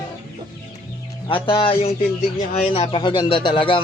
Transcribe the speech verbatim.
At uh, yung tindig niya ay napakaganda talaga.